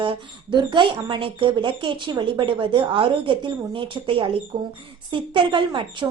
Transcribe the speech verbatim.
துர்க்கை அம்மனுக்கு விளக்கேற்றி வழிபடுவது ஆரோக்கியத்தில் முன்னேற்றத்தை அளிக்கும். சித்தர்கள் மற்றும்